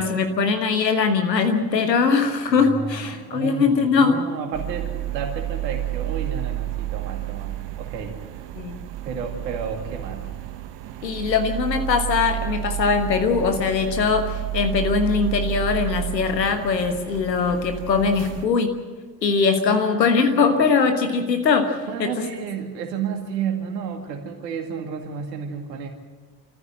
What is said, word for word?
Si me ponen ahí el animal entero, obviamente no. No, no, aparte darte cuenta de que, uy, no, no, no, sí, toma, toma, ok. Sí. Pero, pero, ¿qué más? Y lo mismo me pasa, me pasaba en Perú, o sea, de hecho, en Perú, en el interior, en la sierra, pues lo que comen es cuy, y es como un conejo, pero chiquitito. Ah, Entonces, eso es más tierno, no, creo que un cuy es un roce más tierno que un conejo.